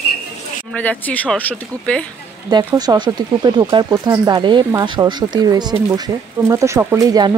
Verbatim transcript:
আমরা যাচ্ছি সরস্বতী কূপে। দেখো সরস্বতী কূপে ঢোকার প্রধান দ্বারে মা সরস্বতী রয়েছেন বসে। তোমরা তো সকলেই জানো